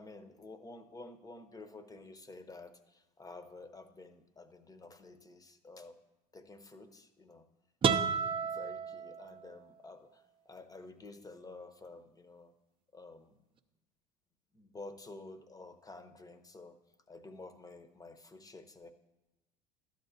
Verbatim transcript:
I mean, one, one, one beautiful thing you say that I've, uh, I've been I've been doing of late is uh, taking fruits. You know, very key, and um, I, I reduced a lot of um, you know um, bottled or canned drinks. So I do more of my my fruit shakes in it.